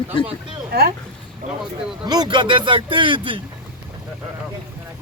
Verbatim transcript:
É? Nunca desactivity.